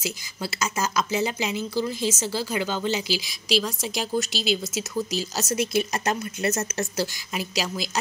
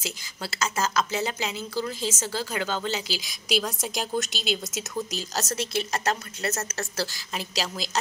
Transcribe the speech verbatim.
मग आता आपल्याला प्लॅनिंग करून हे सगळं घडवावं लागेल, तेव्हा सगळ्या गोष्टी व्यवस्थित होतील असं देखील आता म्हटलं जात असतं आणि त्यामुळे